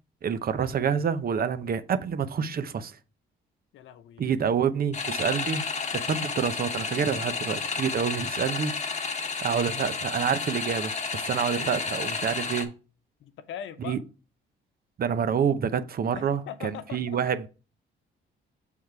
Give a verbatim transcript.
الكراسة جاهزة والقلم جاهز قبل ما تخش الفصل. يا تيجي لهوي. تقومني تسألني، كانت مادة الدراسات أنا فاكرها لحد دلوقتي. تيجي تقومني تسألني، أقعد أتأتأ أنا عارف الإجابة بس أنا أقعد أتأتأ ومش عارف إيه. انت خايف بقى. دي ده أنا مرعوب. ده جت في مرة كان في واحد